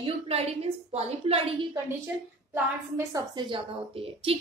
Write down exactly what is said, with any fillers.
Euploidy means polyploidy की condition plants में सबसे ज्यादा होती है। ठीक